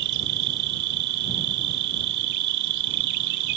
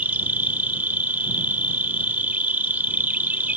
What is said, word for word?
(no speech)